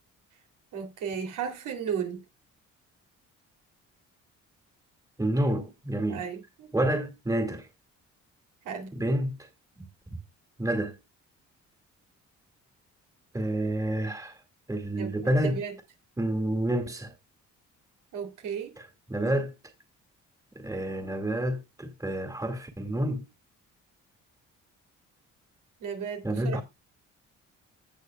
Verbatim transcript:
اوكي، حرف النون. النون، جميل. اي. ولد نادر. حلو. بنت ندى. آه نب- البلد نبات. نمسا. اوكي. نبات آه نبات بحرف النون. نبات نبات بسرعة.